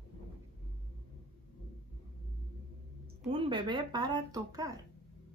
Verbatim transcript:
Un bebé para tocar.